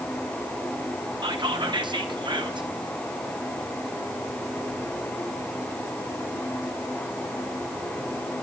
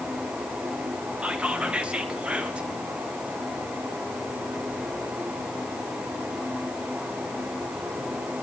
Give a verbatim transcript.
I can't remember seeing food.